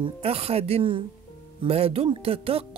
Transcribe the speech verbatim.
أحد ما دمت تقوى